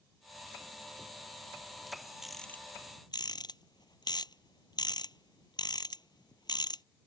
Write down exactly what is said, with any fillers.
(no speech)